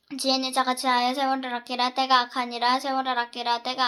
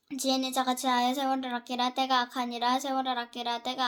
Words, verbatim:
지혜는 자가 지하에 세월을 아끼라 때가 악하니라 세월을 아끼라 때가